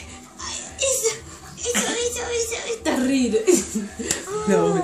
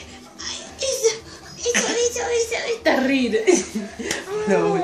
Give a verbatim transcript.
Ay, eso, eso, eso, eso, está riendo. No.